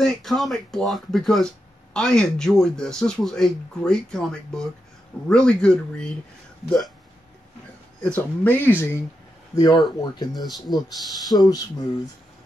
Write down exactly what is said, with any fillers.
Thank Comic Block because I enjoyed this. This was a great comic book, really good read. The it's amazing the artwork in this looks so smooth.